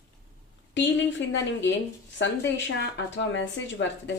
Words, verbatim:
tea leaf ಇಂದ ನಿಮ್ಗೆ ಏನ್ ಸಂದೇಶ ಅಥವಾ ಮೆಸೇಜ್ ಬರ್ತಿದೆ